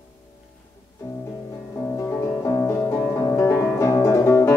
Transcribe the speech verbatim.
(no speech)